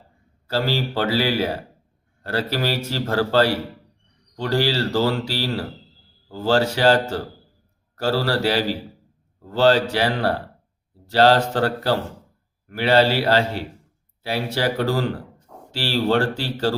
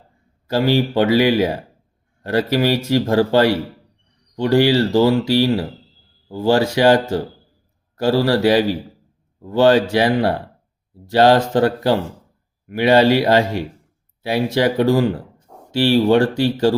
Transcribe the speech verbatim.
कमी पडलेल्या रकमेची भरपाई पुढील दोन तीन वर्षात करून द्यावी व ज्यांना जास्त रक्कम मिळाली आहे त्यांच्याकडून ती वळती करून